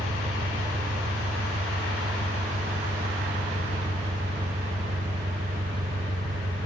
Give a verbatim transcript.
(no speech)